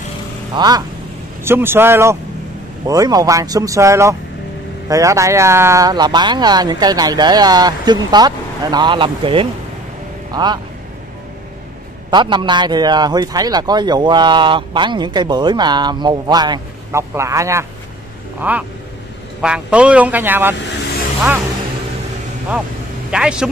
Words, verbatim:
Đó, xum xê luôn, bưởi màu vàng xum xê luôn. Thì ở đây à, là bán à, những cây này để à, trưng Tết để nọ làm kiển. Đó. Tết năm nay thì à, Huy thấy là có vụ à, bán những cây bưởi mà màu vàng độc lạ nha. Đó, vàng tươi luôn cả nhà mình. Đó, đó. Trái sum